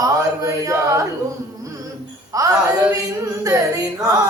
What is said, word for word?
பார்வையாலும் அரவிந்தரின்